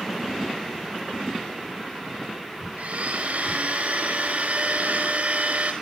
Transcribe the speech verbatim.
(no speech)